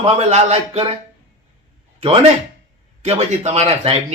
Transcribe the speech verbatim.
સામે લા લાઈક કરે જો ને કે પછી તમારા સાહેબ